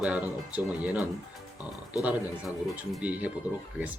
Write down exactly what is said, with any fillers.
구매하는 업종의 예는 어, 또 다른 영상으로 준비해 보도록 하겠습니다.